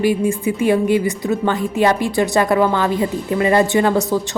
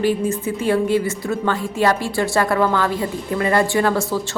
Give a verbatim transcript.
ની સ્થિતિ અંગે વિસ્તૃત માહિતી આપી ચર્ચા કરવામાં આવી હતી. તેમણે રાજ્યના બસો છ